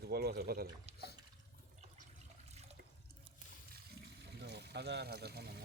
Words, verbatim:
বল মাছের কথা নেই হাজার হাজার